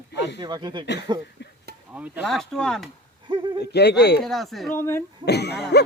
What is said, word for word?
আর কে বাকি থেকে আমি লাস্ট ওয়ান কে কে আছে রোমেন